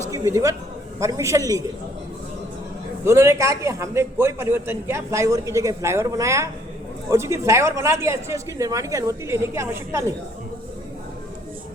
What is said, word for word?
उसकी विधिवत परमिशन ली गई तो उन्होंने कहा कि हमने कोई परिवर्तन किया, फ्लाईओवर की जगह फ्लाईओवर बनाया और चूंकि फ्लाईओवर बना दिया इससे उसकी निर्माण की अनुमति लेने की आवश्यकता नहीं।